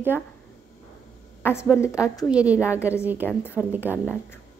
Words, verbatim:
አስበልጣችሁ የሌላ ሀገር ዜጋን ትፈልጋላችሁ